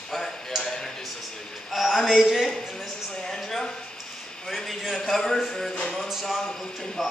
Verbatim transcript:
Alright. Yeah, introduce us, A J. Uh, I'm A J, and this is Leandro. We're going to be doing a cover for the Lone Song, The Blue Train Pop.